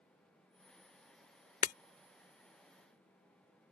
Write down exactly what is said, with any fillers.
(no speech)